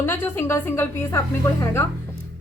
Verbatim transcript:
ਉਹਨਾਂ ਚੋਂ single single piece ਆਪਣੇ ਕੋਲ ਹੈਗਾ।